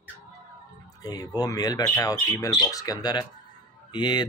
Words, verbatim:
वो मेल बैठा है और फीमेल बॉक्स के अंदर है। ये